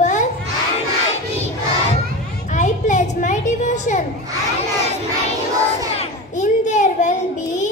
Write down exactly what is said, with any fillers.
and my people, I pledge my devotion, I pledge my devotion in their well-being.